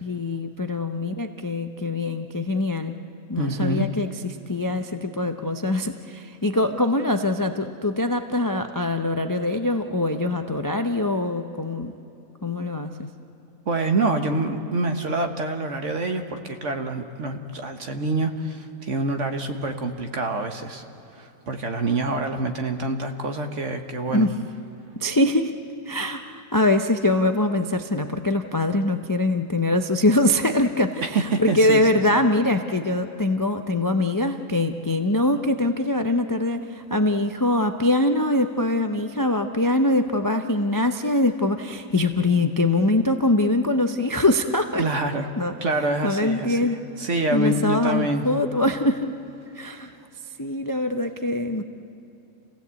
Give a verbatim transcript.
Y, pero mira qué, qué bien, qué genial. No Ujú. sabía que existía ese tipo de cosas. ¿Y co- cómo lo haces? O sea, ¿tú, tú te adaptas a- al horario de ellos o ellos a tu horario? ¿Cómo, cómo lo haces? Pues no, yo m- me suelo adaptar al horario de ellos porque, claro, los- los- al ser niños tienen un horario súper complicado a veces. Porque a los niños ahora los meten en tantas cosas que, que bueno. Sí, a veces yo me pongo a pensar, ¿será porque los padres no quieren tener a sus hijos cerca? Porque de Sí, sí, verdad, sí. mira, es que yo tengo, tengo amigas que, que no, que tengo que llevar en la tarde a mi hijo a piano y después a mi hija va a piano y después va a gimnasia y después va... Y yo, pero ¿y en qué momento conviven con los hijos, sabes? Claro, No, claro, es no lo así, es así. entiendo. Sí, a Y los mí, yo sábados al también. fútbol. Sí, la verdad que